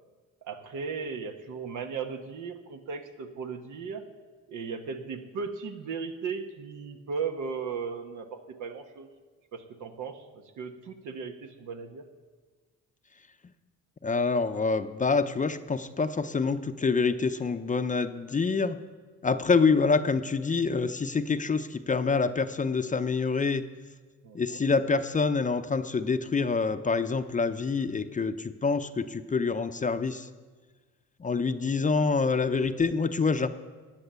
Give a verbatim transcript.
Après, il y a toujours manière de dire, contexte pour le dire, et il y a peut-être des petites vérités qui peuvent euh, n'apporter pas grand-chose. Je sais pas ce que tu en penses. Est-ce que toutes les vérités sont bonnes à dire? Alors, euh, bah, tu vois, je pense pas forcément que toutes les vérités sont bonnes à dire. Après, oui, voilà, comme tu dis, euh, si c'est quelque chose qui permet à la personne de s'améliorer, et si la personne, elle est en train de se détruire, euh, par exemple, la vie, et que tu penses que tu peux lui rendre service en lui disant euh, la vérité, moi, tu vois, j'a-